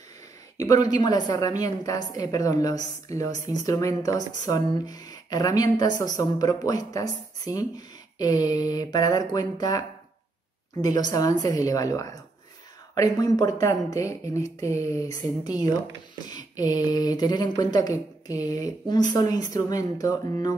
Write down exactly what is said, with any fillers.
Y por último, las herramientas, eh, perdón, los, los instrumentos son herramientas o son propuestas, ¿sí? Eh, para dar cuenta de los avances del evaluado. Ahora es muy importante en este sentido eh, tener en cuenta que, que un solo instrumento no